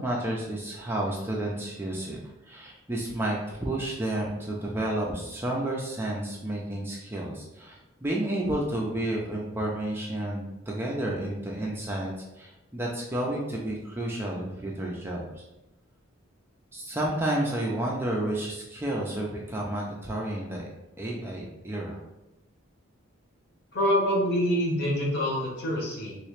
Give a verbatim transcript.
matters is how students use it. This might push them to develop stronger sense making skills. Being able to weave information together into insights, that's going to be crucial in future jobs. Sometimes I wonder which skills will become mandatory in the A I era. Probably digital literacy